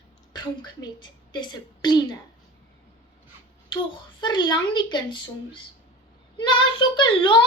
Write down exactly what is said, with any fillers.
Pronk met dissipline. Tog verlang die kind soms na sjokolade.